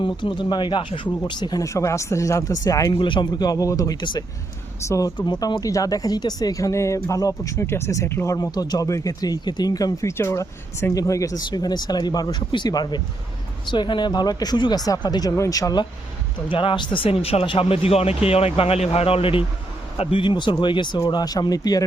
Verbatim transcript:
নতুন নতুন বাঙালিরা আসা শুরু করছে এখানে, সবাই আসতেছে, জানতেছে, আইনগুলো সম্পর্কে অবগত হইতেছে। সো মোটামুটি যা দেখা যাইতেছে এখানে ভালো অপরচুনিটি আছে সেটেল হওয়ার মতো, জবের ক্ষেত্রে, এই ক্ষেত্রে ইনকাম ফিউচার ওরা স্যাংশন হয়ে গেছে, সো এখানে স্যালারি বাড়বে, সব কিছুই বাড়বে। সো এখানে ভালো একটা সুযোগ আছে আপনাদের জন্য ইনশাল্লাহ। তো যারা আসতেছেন ইনশাল্লাহ সামনের দিকে অনেকে, অনেক বাঙালি ভাইরা অলরেডি আর দুই তিন বছর হয়ে গেছে, ওরা সামনে পিয়ার